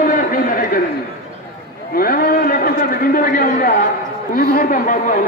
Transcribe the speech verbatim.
দেখাইতেন নয়া নয়া লেখকটা বিভিন্ন আমরা তুলে ধরতাম বাবু